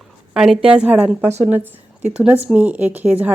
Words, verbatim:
आणि त्या झाडांपासूनच तिथूनच मी एक हे झाड